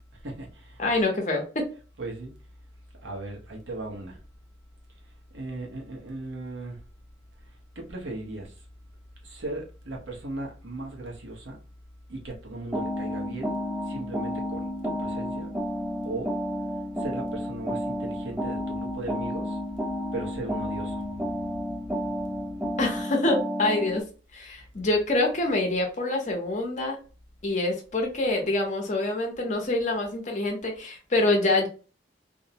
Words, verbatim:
Ay, no, qué feo. Pues sí. A ver, ahí te va una. Eh, eh, eh, eh, ¿Qué preferirías? ¿Ser la persona más graciosa y que a todo el mundo le caiga bien simplemente con tu presencia? ¿O ser la persona más inteligente de tu grupo de amigos, pero ser un odioso? Ay, Dios. Yo creo que me iría por la segunda y es porque, digamos, obviamente no soy la más inteligente, pero ya